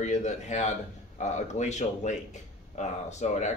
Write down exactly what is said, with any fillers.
area that had uh, a glacial lake. Uh, so it actually